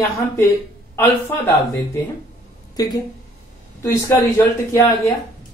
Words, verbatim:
यहाँ पे अल्फा डाल देते हैं, ठीक है। तो इसका रिजल्ट क्या आ गया,